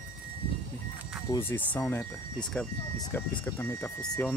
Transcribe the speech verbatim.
Posição, né? Pisca, pisca, pisca também tá funcionando.